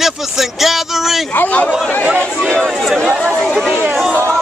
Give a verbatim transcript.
magnificent gathering. I want to